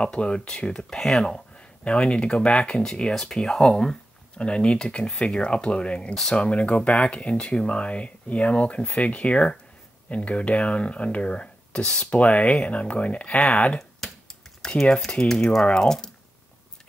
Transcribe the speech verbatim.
upload to the panel. Now I need to go back into E S P Home, and I need to configure uploading. So I'm going to go back into my YAML config here and go down under Display, and I'm going to add T F T U R L,